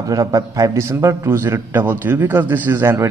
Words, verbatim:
update of by five December two thousand twenty-three because this is Android